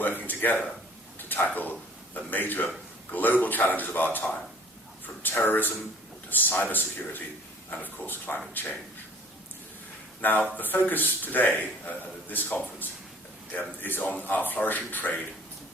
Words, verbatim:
working together to tackle the major global challenges of our time, from terrorism to cybersecurity and, of course, climate change. Now, the focus today uh, at this conference um, is on our flourishing trade